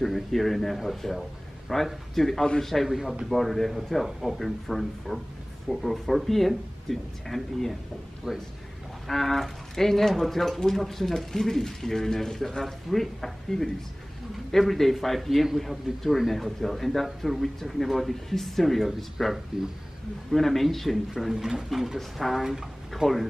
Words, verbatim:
here in a hotel, right? To the other side we have the Bardadere Hotel, open from four p m to ten a m please. Uh, in a hotel we have some activities here in a hotel, uh, three activities. Every day five p m we have the tour in a hotel, and that tour we're talking about the history of this property. We're going to mention from the Incas time, colonial